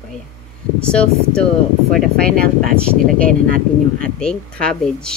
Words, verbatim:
Ayan. So, to, for the final touch, nilagay na natin yung ating cabbage.